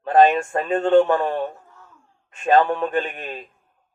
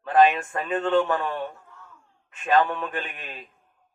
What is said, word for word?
మరి ఆయన సన్నిధిలో మనం క్షేమము కలిగి